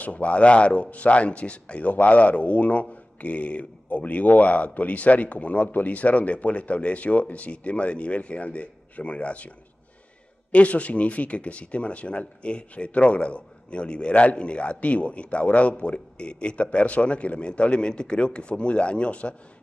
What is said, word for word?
Badaro, Sánchez, hay dos Badaro, uno que obligó a actualizar y como no actualizaron, después le estableció el sistema de nivel general de remuneraciones. Eso significa que el sistema nacional es retrógrado, neoliberal y negativo, instaurado por eh, esta persona que lamentablemente creo que fue muy dañosa